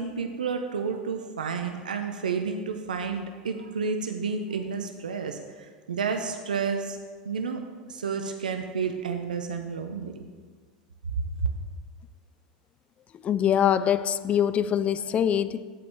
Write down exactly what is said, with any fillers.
people are told to find and failing to find, it creates a deep inner stress. That stress, you know, search can feel endless and lonely. Yeah, that's beautifully said.